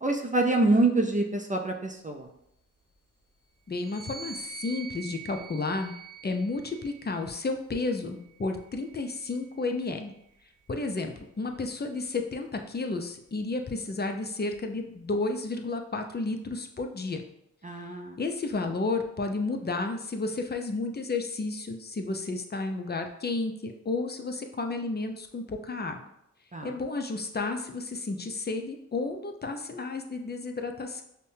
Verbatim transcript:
Ou isso varia muito de pessoa para pessoa? Bem, uma forma simples de calcular é multiplicar o seu peso por trinta e cinco mililitros. Por exemplo, uma pessoa de setenta quilos iria precisar de cerca de dois vírgula quatro litros por dia. Ah, Esse valor pode mudar se você faz muito exercício, se você está em lugar quente ou se você come alimentos com pouca água. É tá. bom ajustar se você sentir sede ou notar sinais de desidratação.